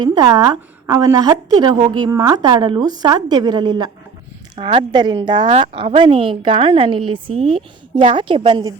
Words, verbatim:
ಇಂದ ಅವನ ಹತ್ತಿರ ಹೋಗಿ ಮಾತಾಡಲು ಸಾಧ್ಯವಿರಲಿಲ್ಲ. ಆದ್ದರಿಂದ ಅವನೇ ಗಾಣ ನಿಲ್ಲಿಸಿ, ಯಾಕೆ ಬಂದಿದ್ದ